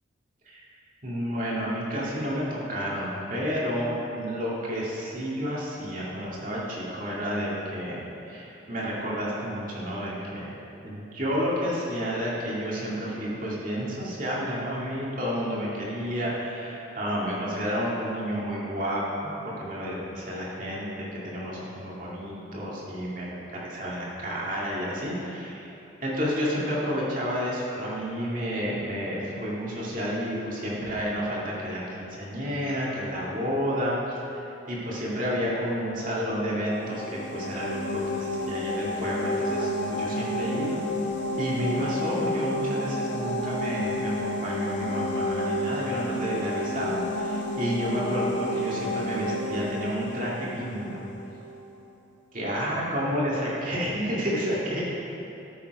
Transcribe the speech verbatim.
Mm, Bueno, a mí casi no me tocaron, pero lo que sí yo hacía cuando estaba chico era de que me recordaste mucho, ¿no? De que yo lo que hacía era que yo siempre fui pues bien sociable, ¿no? A mí todo el mundo me quería, ah, me consideraron un niño muy guapo porque me lo de- decía la gente que tenía unos ojos muy bonitos y me acariciaban la cara y así. Entonces, yo siempre aprovechaba eso. A mí me me fui muy social y, pues, siempre ahí no falta que la quinceañera, que la boda, y, pues, siempre había como un salón de eventos que, pues, era lo único que existía ahí en el pueblo. Entonces, pues, yo siempre iba, y me iba solo. Yo muchas veces nunca me me acompañó mi mamá ni nada, yo nada más le le avisaba. Y yo me acuerdo porque yo siempre me vestía, tenía un traje bimbo que, ah, cómo le saqué le saqué